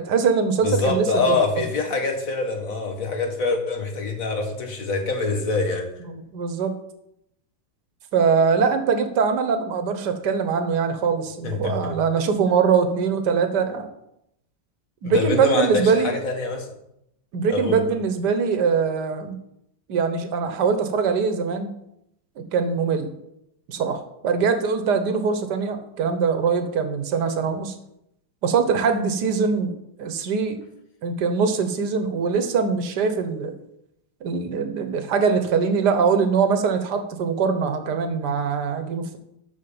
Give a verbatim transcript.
تحس ان المسلسل كان بالظبط. لسه اه في في بيبدأ. حاجات فعلا اه في حاجات فعلا محتاجين نعرف تمشي ازاي، تكمل ازاي يعني. بالظبط. فلا انت جبت عمل انا ما اقدرش اتكلم عنه يعني خالص، اللي هو لا انا اشوفه مره واثنين وثلاثه. طب بريكنج انت باد ما بالنسبه عندكش حاجة لي تانية مثلا؟ بريكنج باد اقول. بالنسبه لي آه يعني ش- انا حاولت اتفرج عليه زمان، كان ممل بصراحه، فرجعت قلت اديله فرصه تانية. الكلام ده قريب، كان من سنه سنه ونص. وصلت لحد سيزون ثلاثة، يمكن نص السيزون، ولسه مش شايف ال- ال- ال- الحاجه اللي تخليني لا اقول ان هو مثلا يتحط في مقارنه كمان مع جيم اوف